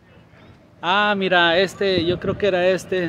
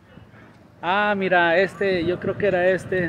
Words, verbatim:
Ah, mira, este, yo creo que era este.